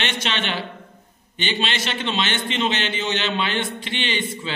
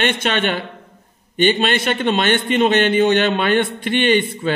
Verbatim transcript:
minus चार जा एक माइनस चार कितना माइनस तीन हो गया, यानी हो जाएगा माइनस थ्री ए स्क्वायर